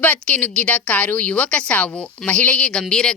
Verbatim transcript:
ಬಸ್ಗೆ ನುಗ್ಗಿದ ಕಾರು, ಯುವಕ ಸಾವು. ಮಹಿಳೆಗೆ ಗಂಭೀರ